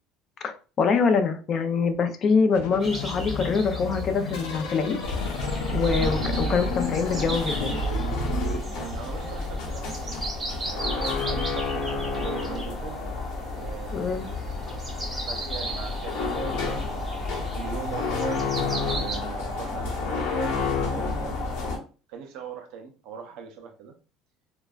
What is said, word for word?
والله ولا أنا، يعني بس في مجموعة من صحابي قرروا يروحوها كده في ال في العيد و وك وكانوا مستمتعين بالجو جدًا. إمم. Kasi yan aakyat yung yung كان نفسي أوي أروح تاني أو أروح حاجة شبه كده.